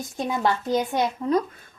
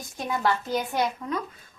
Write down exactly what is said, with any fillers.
কেনা বাকি আছে এখনো